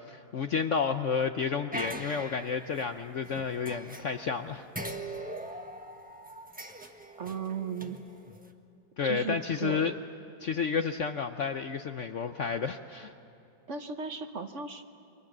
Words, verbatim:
无间道和碟中谍，因为我感觉这俩名字真的有点太像了。嗯，对，但其实其实一个是香港拍的，一个是美国拍的。但是但是好像是